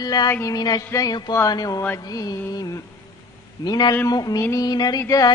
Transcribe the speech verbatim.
الله من الشيطان الرجيم. من المؤمنين رجال